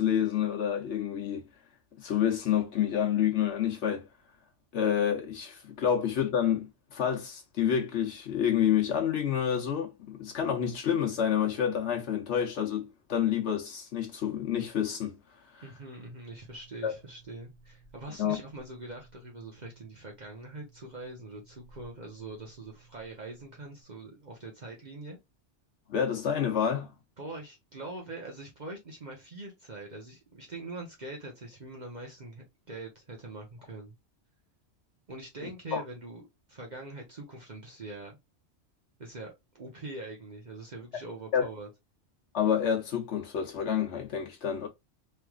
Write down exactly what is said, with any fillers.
lesen oder irgendwie zu wissen, ob die mich anlügen oder nicht, weil äh, ich glaube, ich würde dann, falls die wirklich irgendwie mich anlügen oder so, es kann auch nichts Schlimmes sein, aber ich werde dann einfach enttäuscht, also dann lieber es nicht zu nicht wissen. Mhm, mhm, ich verstehe, ich verstehe. Aber hast du Ja. nicht auch mal so gedacht, darüber so vielleicht in die Vergangenheit zu reisen oder Zukunft, also so, dass du so frei reisen kannst, so auf der Zeitlinie? Wäre das deine Wahl? Boah, ich glaube, also ich bräuchte nicht mal viel Zeit. Also ich, ich denke nur ans Geld tatsächlich, wie man am meisten Ge- Geld hätte machen können. Und ich denke, wenn du Vergangenheit, Zukunft, dann bist du ja, ist ja O P eigentlich. Also ist ja wirklich Ja. overpowered. Aber eher Zukunft als Vergangenheit, denke ich dann.